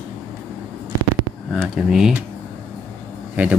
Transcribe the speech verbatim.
à, chùmนี้ใช้